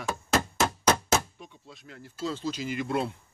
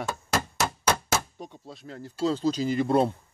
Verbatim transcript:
Только плашмя, ни в коем случае не ребром.